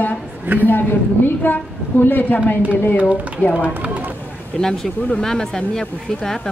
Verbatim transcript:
vinavyotumika kuleta maendeleo ya watu. Tunamshukuru Mama Samia kufika hapa